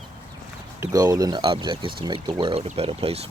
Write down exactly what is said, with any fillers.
The goal and the object is to make the world a better place